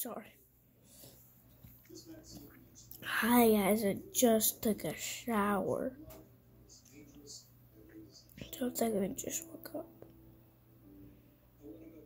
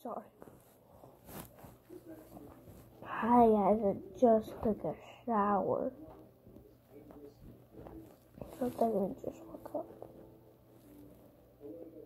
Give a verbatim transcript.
Sorry. Hi guys, I just took a shower. So it's like I just woke up.